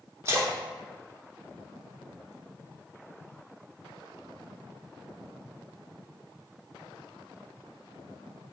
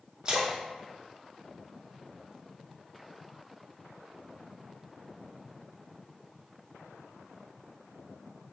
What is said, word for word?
(no speech)